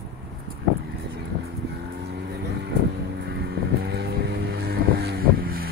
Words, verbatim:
(no speech)